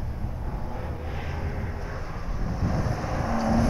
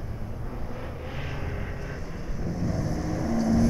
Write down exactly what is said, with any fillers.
(no speech)